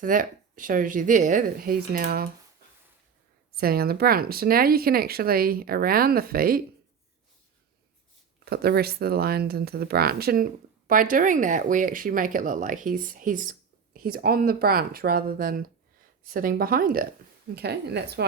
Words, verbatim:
So that shows you there that he's now standing on the branch. So now you can actually, around the feet, put the rest of the lines into the branch. And by doing that, we actually make it look like he's he's he's on the branch rather than sitting behind it. Okay, and that's why